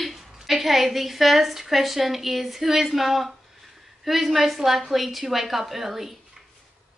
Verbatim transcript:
Okay, the first question is, who is more, who is most likely to wake up early?